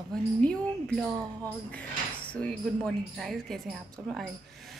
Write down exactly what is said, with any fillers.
New blog. So good morning guys, कैसे हैं आप सब? आई